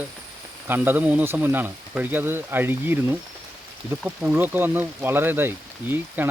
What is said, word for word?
കണ്ടത് മൂന്ന് ദിവസം മുന്നാണ്. അപ്പോഴേക്കും അത് അഴുകിയിരുന്നു. ഇതിപ്പോൾ പുഴുവൊക്കെ വന്ന് വളരെ ഇതായി. ഈ കിണ